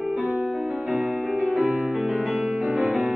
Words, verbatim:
(no speech)